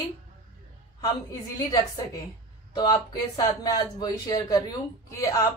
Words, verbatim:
हम इजीली रख सकें। तो आपके साथ मैं आज वही शेयर कर रही हूँ कि आप